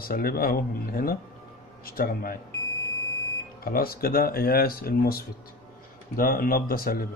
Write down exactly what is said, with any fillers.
سلبها اهو من هنا اشتغل معايا. خلاص كده قياس الموسفيت ده النبضة سالبة.